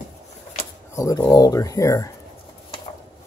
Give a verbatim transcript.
a little older here.